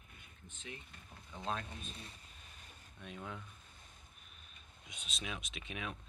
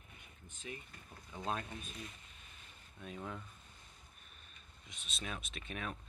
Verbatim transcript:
As you can see, I've got a light on some. There you are. Just a snout sticking out.